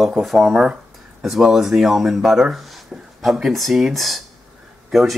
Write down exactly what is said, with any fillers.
local farmer, as well as the almond butter, pumpkin seeds, goji